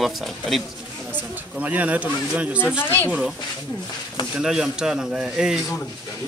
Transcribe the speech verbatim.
Afisa, karibu. Asante. Kwa majina naitwa ndugu John Joseph Tukuro, mtendaji wa mtaa Nangaya A.